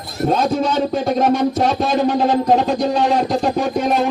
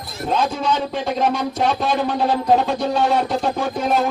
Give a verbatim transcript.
రాజువారిపేట గ్రామం చాపాడు మండలం కడప జిల్లా వారి జత పోటీలో